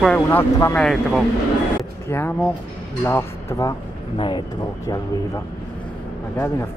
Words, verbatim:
È un Astra Metro. Aspettiamo l'Astra Metro che arriva. Magari ne